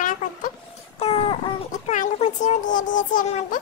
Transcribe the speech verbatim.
করতে। তো একটু আলু কুচিও দিয়ে দিয়েছি এর মধ্যে।